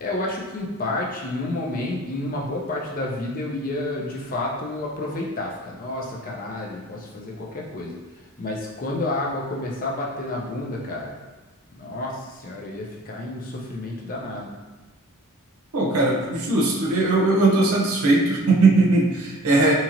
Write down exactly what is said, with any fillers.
É, eu acho que em parte, em um momento, em uma boa parte da vida eu ia de fato aproveitar, ficar, nossa, caralho, posso fazer qualquer coisa. Mas quando a água começar a bater na bunda, cara, nossa senhora, eu ia ficar em um sofrimento danado. Pô, cara, justo, eu, eu, eu tô satisfeito. É,